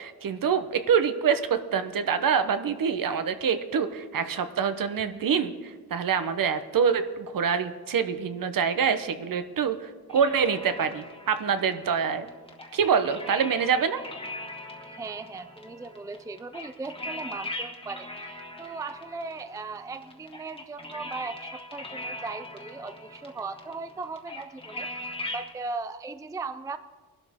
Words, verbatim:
কিন্তু একটু রিকোয়েস্ট করতাম যে দাদা বা দিদি আমাদেরকে একটু এক সপ্তাহের জন্য দিন, তাহলে আমাদের এত একটু ঘোরার ইচ্ছে বিভিন্ন জায়গায়, সেগুলো একটু করে নিতে পারি আপনাদের দয়ায়। কি বলো, তাহলে মেনে যাবে না? হ্যাঁ হ্যাঁ, তুমি যা বলেছো এভাবে রিকোয়েস্ট করলে মানতেও পারে। তো আসলে আহ, একদিনের জন্য বা এক সপ্তাহের জন্য যাই বলি, অদৃশ্য হওয়া তো হয়তো হবে না জীবনে, বাট এই যে যে আমরা